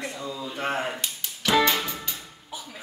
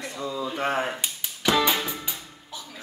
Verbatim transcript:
Oh, try.